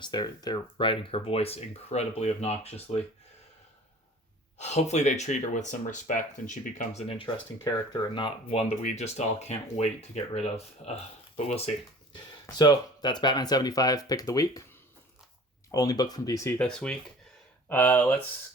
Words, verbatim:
They're, they're writing her voice incredibly obnoxiously. Hopefully they treat her with some respect and she becomes an interesting character and not one that we just all can't wait to get rid of. Uh, but we'll see. So that's Batman seventy-five pick of the week. Only book from D C this week. Uh, let's